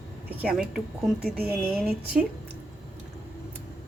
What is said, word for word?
দেখি আমি একটু খুন্তি দিয়ে নিয়ে নিচ্ছি।